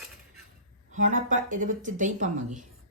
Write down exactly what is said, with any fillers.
ਹੁਣ ਆਪਾਂ ਇਹਦੇ ਵਿੱਚ ਦਹੀਂ ਪਾਵਾਂਗੇ।